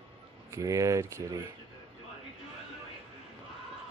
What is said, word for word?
Good kitty.